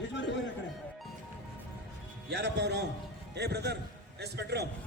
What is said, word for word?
ಯಾರಪ್ಪ ಅವರು? ಏ ಬ್ರದರ್, ಎಸ್ ಪೆಟ್ರೋ